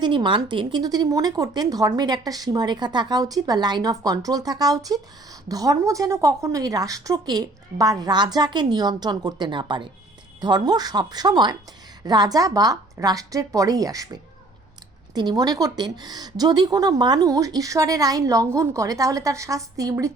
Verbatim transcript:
তিনি মানতেন, কিন্তু তিনি মনে করতেন ধর্মের একটা সীমারেখা থাকা উচিত বা লাইন অফ কন্ট্রোল থাকা উচিত। ধর্ম যেন কখনো এই রাষ্ট্রকে বা রাজাকে নিয়ন্ত্রণ করতে না পারে। ধর্ম সবসময় রাজা বা রাষ্ট্রের পরেই আসবে। তিনি মনে করতেন যদি কোনো মানুষ ঈশ্বরের আইন লঙ্ঘন করে তাহলে তার শাস্তি মৃত্যু